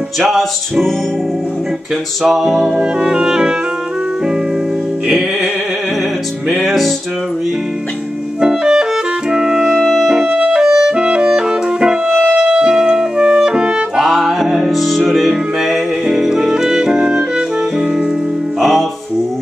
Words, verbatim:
just who can solve its mystery? Why should it make